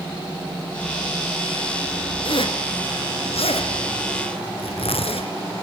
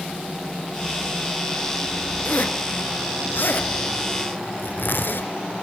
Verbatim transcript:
(no speech)